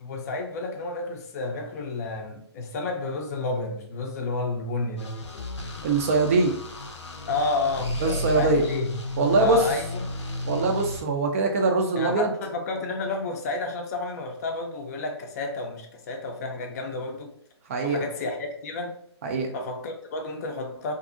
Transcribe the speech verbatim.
بورسعيد بيقول لك ان هم بياكلوا الس... بياكلوا ال- السمك بالرز الابيض مش بالرز اللي هو البني ده. الصيادين. اه اه، مش ده مش عارف الصياديه. ليه. والله اه بص. ايوه. والله بص، هو كده كده الرز يعني الابيض. حتى فكرت ان احنا نروح بورسعيد عشان بصراحه عمري ما رحتها برضه، وبيقول لك كاساتا ومش كاساتا وفيها حاجات جامده برضه، وحاجات حقيقه. سياحيه كتيره. حقيقه. ففكرت برضه ممكن احطها